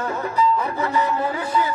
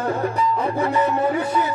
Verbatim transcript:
अपने मुर्शिद